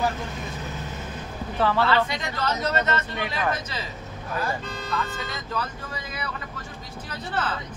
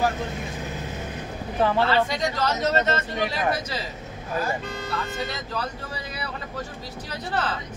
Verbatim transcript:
কিন্তু আমাদের অফিসে জল জমে যাওয়ার জন্য লেট হয়েছে। আর সেটা জল জমে গিয়ে ওখানে প্রচুর বৃষ্টি হয়েছে না।